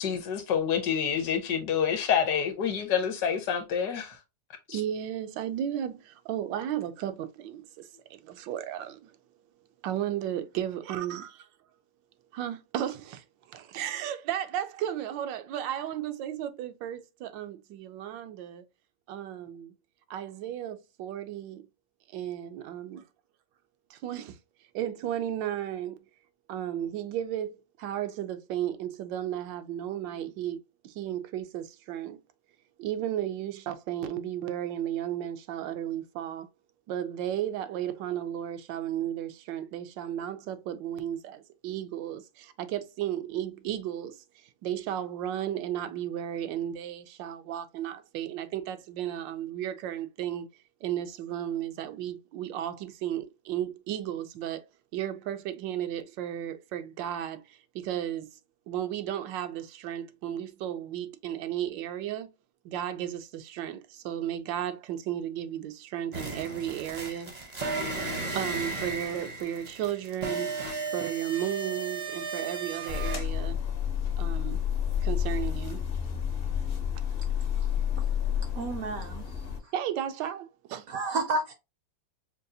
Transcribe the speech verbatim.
Jesus for what it is that you're doing. Sade, were you going to say something? Yes, I do have. Oh, I have a couple things to say before. Um, I wanted to give. Um, huh? that that's coming. Hold on, but I wanted to say something first to um to Yolanda. Um, Isaiah forty and um twenty and twenty nine. Um, he giveth power to the faint, and to them that have no might, he he increases strength. Even the youth shall faint and be weary, and the young men shall utterly fall. But they that wait upon the Lord shall renew their strength. They shall mount up with wings as eagles. I kept seeing e- eagles. They shall run and not be weary, and they shall walk and not faint. And I think that's been a um, reoccurring thing in this room, is that we, we all keep seeing e- eagles, but you're a perfect candidate for, for God, because when we don't have the strength, when we feel weak in any area, God gives us the strength. So may God continue to give you the strength in every area, um, for your for your children, for your move, and for every other area um, concerning you. Oh man! Hey, God's child.